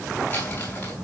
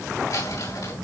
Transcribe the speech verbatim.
(no speech)